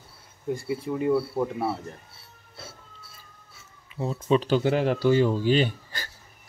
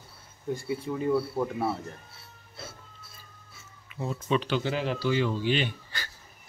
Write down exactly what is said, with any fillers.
तो इसकी चूड़ी ओटपोट ना आ जाए। ओटपोट तो करेगा तो ही होगी।